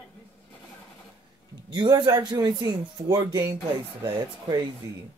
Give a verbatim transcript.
You guys are actually only seeing four gameplays today. That's crazy.